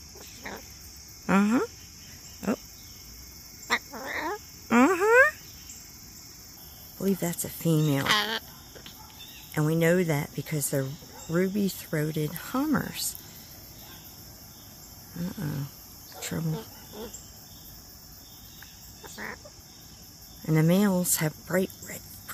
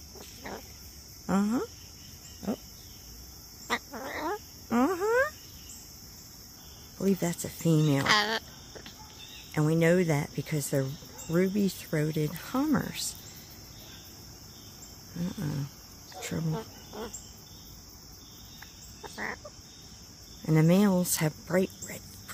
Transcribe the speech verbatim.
Uh-huh. Oh. Uh-huh. I believe that's a female. And we know that because they're ruby-throated hummers. Uh-oh. Trouble. And the males have bright red